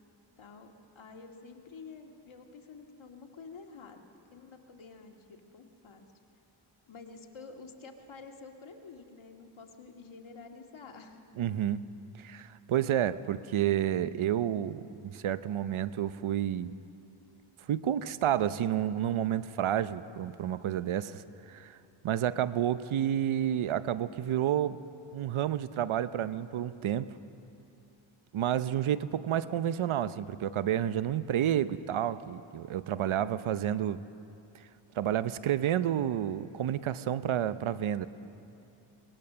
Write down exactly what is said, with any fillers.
tal. Aí eu sempre ficava pensando que tem alguma coisa errada, porque não dá pra ganhar dinheiro tão fácil. Mas isso foi os que apareceu pra mim, né? Não posso generalizar. Uhum. Pois é, porque eu, em certo momento, eu fui, fui conquistado, assim, num, num momento frágil por, por uma coisa dessas, mas acabou que, acabou que virou um ramo de trabalho para mim por um tempo, mas de um jeito um pouco mais convencional, assim, porque eu acabei arranjando um emprego e tal, que eu, eu trabalhava fazendo, trabalhava escrevendo comunicação para para venda.